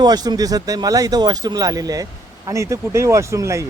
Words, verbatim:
Washroom दिसत नाही मला. इथं वॉशरूमला आलेले आहे आणि इथं कुठेही वॉशरूम नाही.